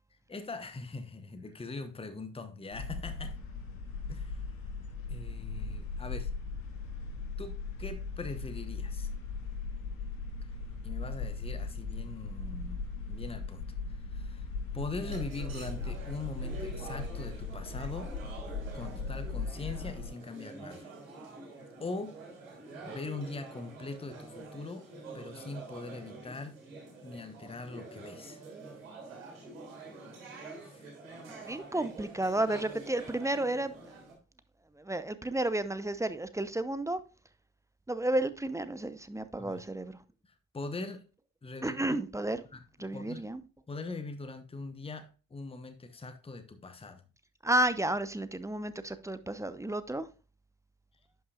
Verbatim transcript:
Esta, de que soy un preguntón, ya. Eh, a ver, ¿tú qué preferirías? Y me vas a decir así bien, bien al punto. Poder revivir durante un momento exacto de tu pasado con total conciencia y sin cambiar nada. O ver un día completo de tu futuro, pero sin poder evitar ni alterar lo que ves. Bien complicado. A ver, repetí. El primero era. A ver, el primero voy a analizar en serio. Es que el segundo. No, a ver, el primero, en serio, se me ha apagado el cerebro. Poder revivir, Poder revivir poder, ya. poder revivir durante un día un momento exacto de tu pasado. Ah, ya, ahora sí lo entiendo. Un momento exacto del pasado. ¿Y el otro?